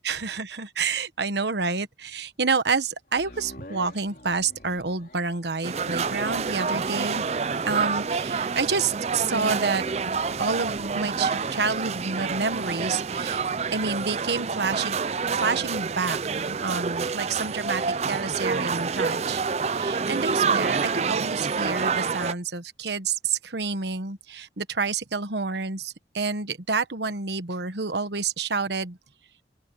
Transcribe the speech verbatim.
I know, right? You know, as I was walking past our old barangay playground the other day, um, I just saw that all of my ch- childhood me- memories, I mean, they came flashing, flashing back, um, like some dramatic teleserye montage. And I swear I could almost hear the sounds of kids screaming, the tricycle horns, and that one neighbor who always shouted,